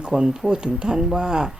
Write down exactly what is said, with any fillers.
คนพูดถึงท่านว่า